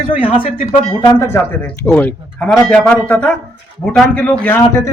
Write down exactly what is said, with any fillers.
जो यहाँ से तिब्बत भूटान तक जाते थे, हमारा व्यापार होता था। भूटान के लोग यहाँ आते थे।